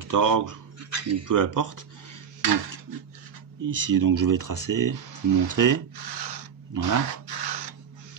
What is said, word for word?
rectangle ou peu importe. Donc, ici, donc je vais tracer, vous montrer. Voilà.